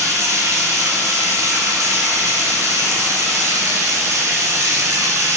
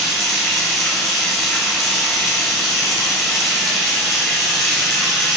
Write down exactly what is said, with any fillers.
(no speech)